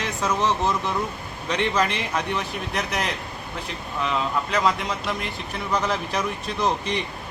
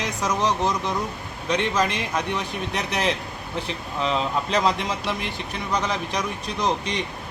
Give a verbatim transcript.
सर्व गोरगरू गरीब आणि आदिवासी विद्यार्थी आहेत व शिक आपल्या माध्यमातून मी शिक्षण विभागाला विचारू इच्छितो की